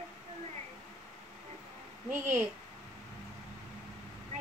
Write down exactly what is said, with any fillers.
Miggy.